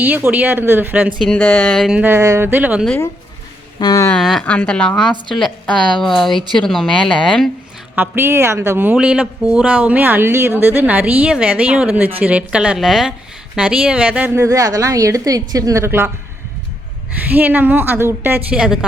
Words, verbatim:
பெரிய கொடியாக இருந்தது ஃப்ரெண்ட்ஸ். இந்த இந்த இதில் வந்து அந்த லாஸ்ட்டில் வச்சுருந்தோம் மேலே. அப்படியே அந்த மூலையில் பூராவுமே அள்ளி இருந்தது. நிறைய விதையும் இருந்துச்சு, ரெட் கலரில் நிறைய விதை இருந்தது. அதெல்லாம் எடுத்து வச்சுருந்துருக்கலாம். என்னமோ அது விட்டாச்சு. அது